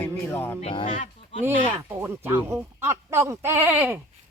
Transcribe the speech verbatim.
มีหลอดนี่ค่ะปูนเจ้าอัดดงเต